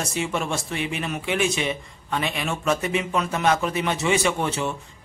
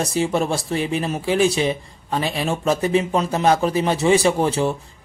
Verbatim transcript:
C ઉપર વસ્તુ એ બીને મૂકેલી છે અને એનું પ્રતિબિંબ પણ તમે આકૃતિમાં જોઈ શકો છો।